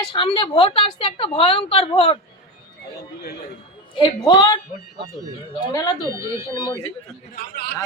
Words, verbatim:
সামনে ভোট আসছে, একটা ভয়ঙ্কর ভোট। এই ভোট মেলা দূর